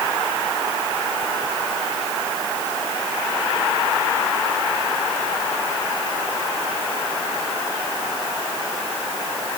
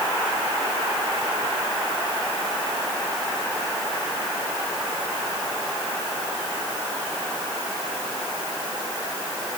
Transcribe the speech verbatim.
(no speech)